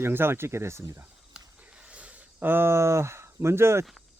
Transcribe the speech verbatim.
영상을 찍게 됐습니다. 어, 먼저